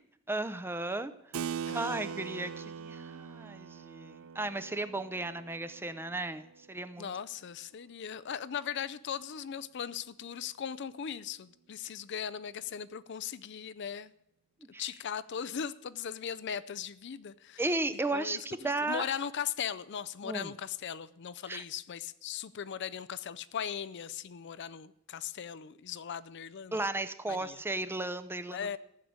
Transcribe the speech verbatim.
Aham. Ai, guria, que viagem. Ai, mas seria bom ganhar na Mega Sena, né? Seria muito. Nossa, seria. Ah, Na verdade, todos os meus planos futuros contam com isso. Preciso ganhar na Mega Sena para eu conseguir, né, ticar todas, as- todas as minhas metas de vida. Ei, eu Então, é acho isso que que eu tô... dá. Morar num castelo. Nossa, morar num Hum. castelo. Não falei isso, mas super moraria num castelo. Tipo a Enya, assim, morar num castelo isolado na Irlanda. Lá na Faria. Escócia, Irlanda, Irlanda.